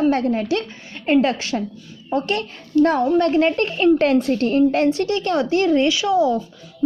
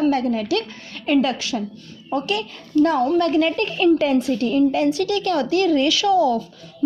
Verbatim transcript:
Magnetic induction. Okay, now magnetic intensity. Intensity क्या होती है? Ratio of